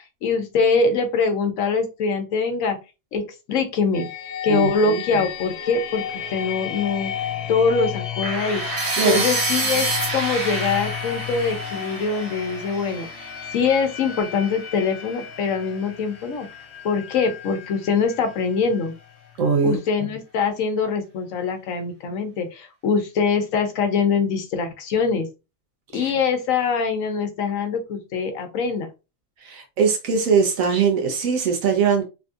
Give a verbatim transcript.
y usted le pregunta al estudiante, venga, explíqueme, quedó bloqueado. ¿Por qué? Porque usted no, no todo lo sacó de ahí. Entonces sí es como llegar al punto de equilibrio donde dice, bueno, sí es importante el teléfono, pero al mismo tiempo no. ¿Por qué? Porque usted no está aprendiendo. Obvio. Usted no está siendo responsable académicamente. Usted está cayendo en distracciones. Y esa vaina no está dejando que usted aprenda. Es que se está, gen- sí, se está llevando,